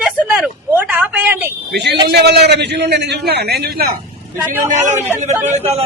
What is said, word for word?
ఎత్తేస్తున్నారు. Vote ఆపేయండి. Machine ఉండే వాళ్ళ మిషన్ ఉండే నేను చూసినా నేను చూసినా మిషన్ ఉండే మిషన్